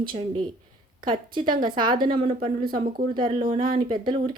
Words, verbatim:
చండి ఖచ్చితంగా సాధనమును పనులు సమకూరుతారులోనా అని పెద్దలు ఊరికి